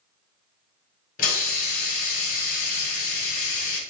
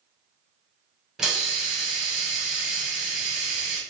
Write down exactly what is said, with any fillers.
(no speech)